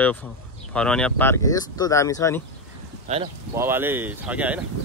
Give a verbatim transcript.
Farwaniya park यस्तो दामी छ नि हैन, बाबाले छ क्या हैन।